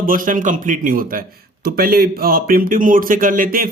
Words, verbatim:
Burst time complete नहीं होता है। तो पहले प्रिमिटिव मोड से कर लेते हैं,